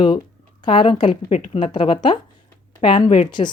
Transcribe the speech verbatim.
కారం కలిపి పెట్టుకున్న తర్వాత ప్యాన్ వేడి చేసి